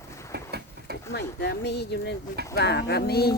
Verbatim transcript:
ไม่ก็มีอยู่ในป่าก็มี